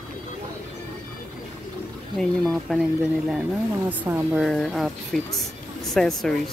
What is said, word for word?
Ayan yung mga paninda nila, no? Mga summer outfits, accessories.